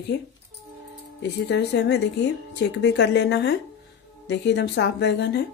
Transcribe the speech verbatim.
देखिए इसी तरह से हमें देखिए चेक भी कर लेना है। देखिए एकदम साफ बैगन है।